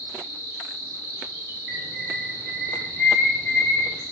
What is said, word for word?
(no speech)